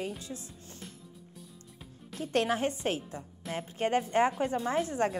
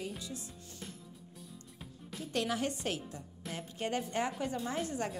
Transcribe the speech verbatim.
que tem na receita, né? Porque é a coisa mais desagradável